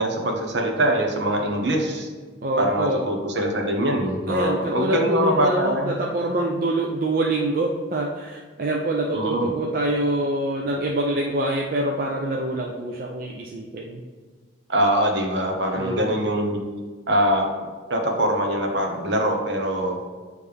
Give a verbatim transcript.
sa pagsasalita, eh, sa mga Ingles para Opo. matututo sila sa ganyan, eh, Ayan, huwag katulad kayong po mga nung bata ano, na platapormang dulu Duolingo, ayan po natututo po Mm. tayo ng ibang lengwahe pero parang laro lang po siya kung iisipin. Oo, 'di ba parang Mm. gano'n yung, ah, plataporma niya na parang laro pero